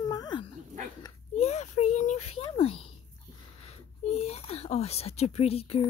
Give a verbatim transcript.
Mom. Yeah, for your new family. Yeah. Oh, such a pretty girl.